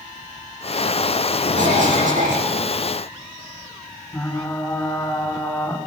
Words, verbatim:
(no speech)